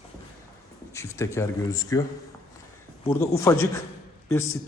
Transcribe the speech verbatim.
Çift teker gözüküyor. Burada ufacık bir